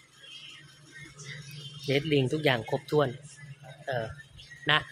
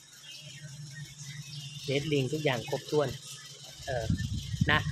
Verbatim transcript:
เดทลิงทุกอย่างครบถ้วนเออนะ